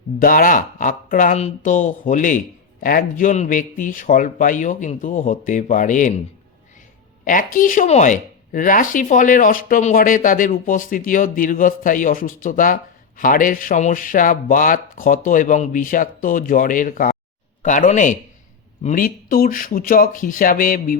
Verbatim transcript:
দ্বারা আক্রান্ত হলে একজন ব্যক্তি স্বল্পায়ুও কিন্তু হতে পারেন। একই সময় রাশিফলের অষ্টম ঘরে তাদের উপস্থিতিও দীর্ঘস্থায়ী অসুস্থতা, হাড়ের সমস্যা, বাত, ক্ষত এবং বিষাক্ত জ্বরের কারণে মৃত্যুর সূচক হিসাবে